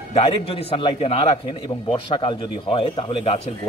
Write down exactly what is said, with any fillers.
direct যদি সানলাইটে না রাখেন এবং বর্ষাকাল যদি হয় তাহলে গাছের